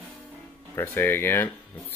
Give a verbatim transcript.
Press A again.